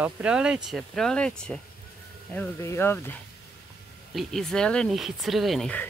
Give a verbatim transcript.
Proleće, proleće. Evo ga i ovdje. I zelenih i crvenih.